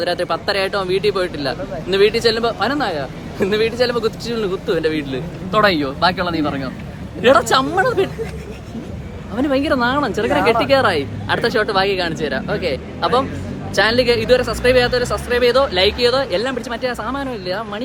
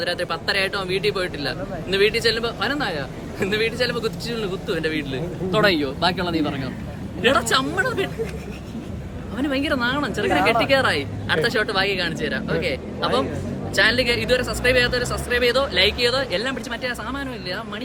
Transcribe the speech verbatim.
രാത്രി പത്തരയായിട്ടും അവൻ വീട്ടിൽ പോയിട്ടില്ല. ഇന്ന് വീട്ടിൽ ചെല്ലുമ്പോ പനന്നായ ഇന്ന് വീട്ടിൽ ചെല്ലുമ്പോ കുത്തിച്ചു കുത്തു എന്റെ വീട്ടില്. തുടങ്ങിയോ ബാക്കിയുള്ള നീ പറഞ്ഞോ. എടാ ചമ്മണ അവന് ഭയങ്കര നാണം, ചെറുക്കനെ കെട്ടിക്കേറായി. അടുത്ത ഷോട്ട് ബാക്കി കാണിച്ചു തരാം. ഓക്കെ, അപ്പം ചാനലിൽ ഇതുവരെ സബ്സ്ക്രൈബ് ചെയ്യാത്തവരെ സബ്സ്ക്രൈബ് ചെയ്തോ, ലൈക്ക് ചെയ്തോ, എല്ലാം പിടിച്ച് മറ്റേ സാമാനം ഇല്ല മണി